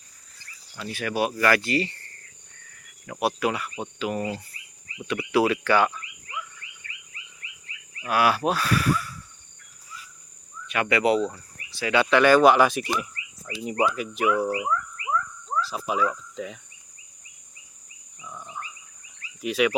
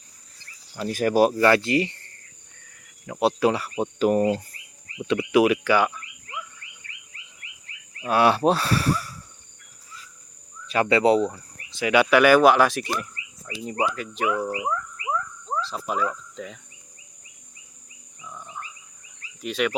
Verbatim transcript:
Ini saya bawa gaji. Nak potong lah, potong betul-betul dekat ah, apa cabai bawah. Saya datang lewat lah sikit ni. Hari ni buat kerja siapa lewat petai. Ah, nanti saya